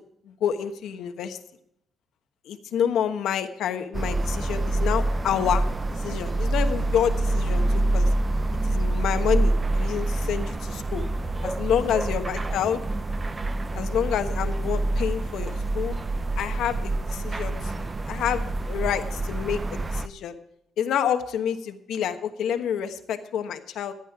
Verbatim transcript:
go into university. It's no more my career, my decision. It's now our decision. It's not even your decision too, because it is my money using to send you to school. As long as you're my child, as long as I'm not paying for your school, I have a decision. I have rights to make a decision. It's not up to me to be like, okay, let me respect what my child